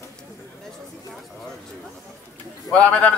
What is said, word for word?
Voilà, mesdames.